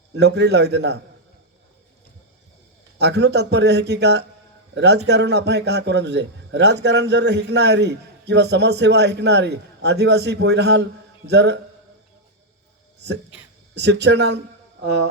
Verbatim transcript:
नोकरी लावदेना आखनो तात्पर्य है कि का राजकारण आपण कहा करू जे राजकारण जर हिकणारी किंवा समाजसेवा हिकणारी आदिवासी पोयरहाल जर शिक्षण